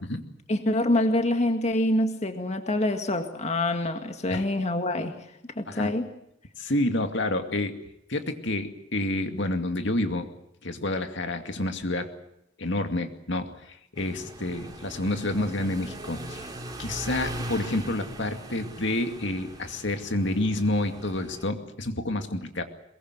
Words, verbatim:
Ujú. Es normal ver la gente ahí, no sé, con una tabla de surf. Ah, no, eso es en Hawái, Ajá. ¿cachai? Sí, no, claro. Eh, fíjate que, eh, bueno, en donde yo vivo, que es Guadalajara, que es una ciudad enorme, ¿no? Este, la segunda ciudad más grande de México. Quizá, por ejemplo, la parte de eh, hacer senderismo y todo esto es un poco más complicada,